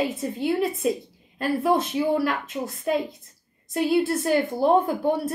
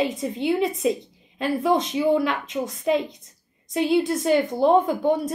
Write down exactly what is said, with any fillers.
state of unity, and thus your natural state. So you deserve love, abundance,